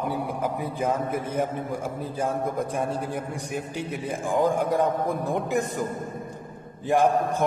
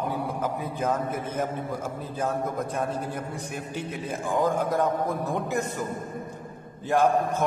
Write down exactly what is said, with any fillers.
अपनी अपनी जान के लिए, अपनी अपनी जान को बचाने के लिए, अपनी सेफ्टी के लिए, और अगर आपको नोटिस हो या आपको